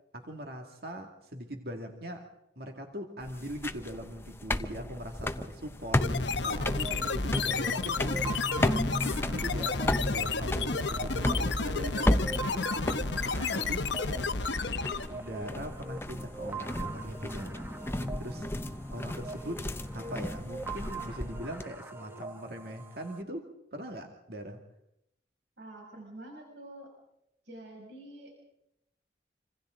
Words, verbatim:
aku merasa sedikit banyaknya mereka tuh andil gitu dalam mimpiku, jadi aku merasa tersupport. Dara pernah cerita ke orang mimpinya, terus orang tersebut apa ya, mungkin bisa dibilang kayak semacam meremehkan gitu. Pernah nggak, Dara? Ah, pernah banget tuh. Jadi